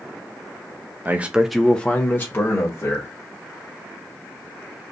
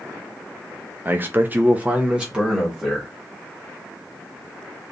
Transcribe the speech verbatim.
I expect you will find Miss Byrne up there.